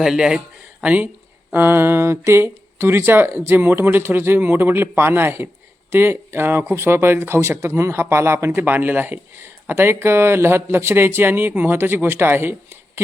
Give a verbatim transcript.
झालेले आहेत आणि ते तुरीच्या जे मोठे मोठे थोडे थोडे मोठे मोठे पानं आहेत ते खूप सोप्या पद्धतीने खाऊ शकतात, म्हणून हा पाला आपण इथे बांधलेला आहे. आता एक लह लक्ष द्यायची आणि एक महत्त्वाची गोष्ट आहे